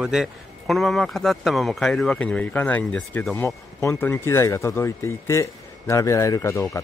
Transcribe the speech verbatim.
で、このまま飾ったまま変えるわけにはいかないんですけども、本当に機材が届いていて並べられるかどうか